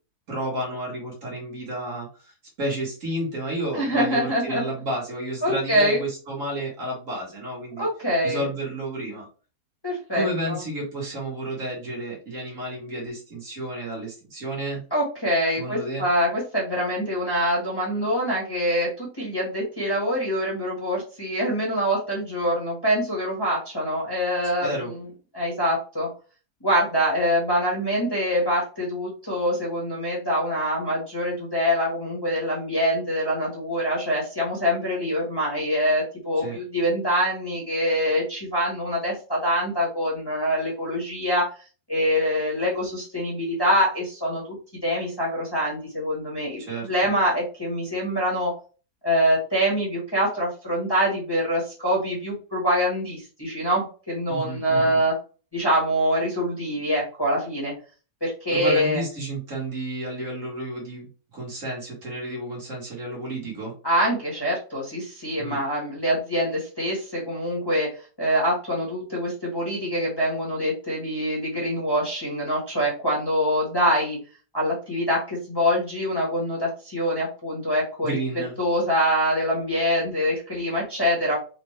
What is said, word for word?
provano a riportare in vita specie estinte, ma io voglio partire dalla base, voglio sradicare Okay. questo male alla base, no, quindi Okay. risolverlo prima. Come Perfetto. pensi che possiamo proteggere gli animali in via d'estinzione dall'estinzione, Okay, secondo te? questa questa è veramente una domandona che tutti gli addetti ai lavori dovrebbero porsi almeno una volta al giorno. Penso che lo facciano. Spero. Ehm, eh, esatto. Guarda, ehm, banalmente parte tutto secondo me da una maggiore tutela comunque dell'ambiente, della natura, cioè siamo sempre lì ormai, è tipo Sì. più di vent anni che ci fanno una testa tanta con l'ecologia, ehm, l'ecosostenibilità e sono tutti temi sacrosanti secondo me. Il Certo. problema è che mi sembrano, ehm, temi più che altro affrontati per scopi più propagandistici, no, che non Mh-mh, mh-mh. diciamo risolutivi, ecco, alla fine. Perché Propagandistici intendi a livello proprio di consensi, ottenere tipo consensi a livello politico? Anche certo, sì, sì, Mh. ma, mhmm, le aziende stesse comunque, ehm, attuano tutte queste politiche che vengono dette di di greenwashing, no, cioè quando dai all'attività che svolgi una connotazione appunto, ecco, Green. rispettosa dell'ambiente, del clima, eccetera